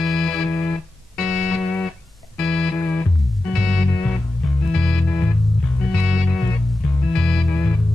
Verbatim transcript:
(no speech)